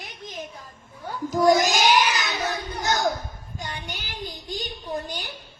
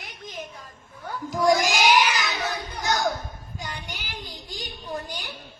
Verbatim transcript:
ভোলের আনন্দ, প্রাণের নিবিড় কোণে